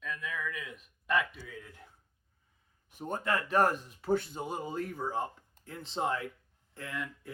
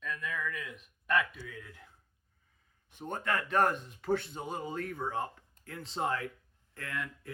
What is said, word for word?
And there it is, activated. So what that does is pushes a little lever up inside, and it